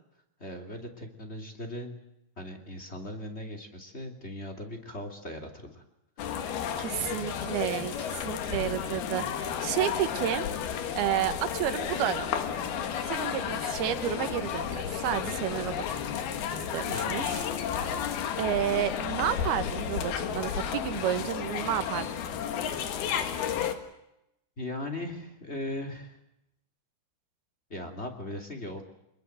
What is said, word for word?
E, böyle teknolojilerin hani insanların eline geçmesi dünyada bir kaos da yaratırdı. Kesinlikle. Kesinlikle yaratırdı. Şey peki, e, atıyorum bu da araba. Senin dediğin şeye duruma geri dönüyoruz. Sadece senin araba. E, ne yapardın bu başında? Mesela bir gün boyunca ne yapardın? Yani e, ya ne yapabilirsin ki o